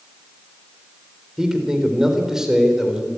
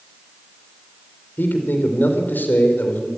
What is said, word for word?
He could think of nothing to say that was